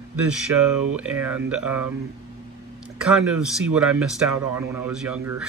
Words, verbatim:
this show and um, kind of see what I missed out on when I was younger.